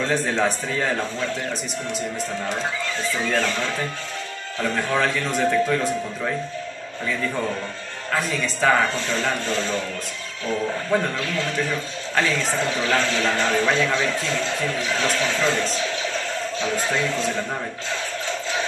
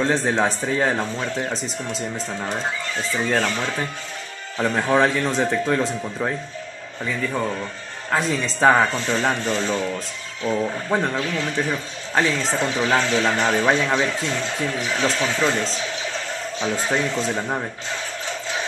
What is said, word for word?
de la Estrella de la Muerte, así es como se llama esta nave, Estrella de la Muerte. A lo mejor alguien los detectó y los encontró ahí. Alguien dijo, alguien está controlando los... O, bueno, en algún momento dijeron, alguien está controlando la nave, vayan a ver quién, quién los controles. A los técnicos de la nave.